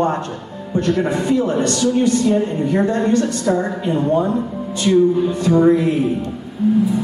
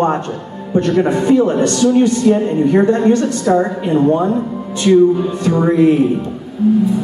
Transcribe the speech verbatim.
watch it, but you're gonna feel it as soon as you see it and you hear that music start in one, two, three.